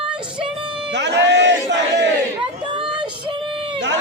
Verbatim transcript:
झाले